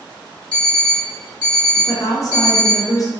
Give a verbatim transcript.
But outside, the members